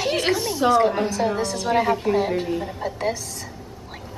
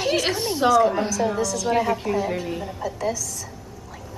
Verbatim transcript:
He is so. Um, so this is what I have planned. I'm gonna put this like